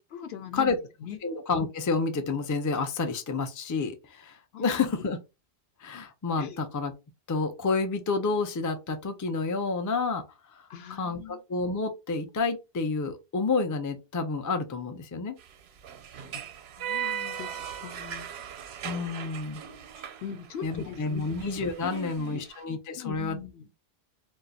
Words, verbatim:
そうではないん彼とですか？主人の関係性を見てても全然あっさりしてますし。ああ。ま、だから、と恋人同士だった時のようなあ感あ。覚を持っていたいっていう思いがね、多分あると思うんですよね。そうなんですか。うーん。うん、ちょっでもね、とですね。もうにじゅう何年も一緒にいて、うんうそれはん。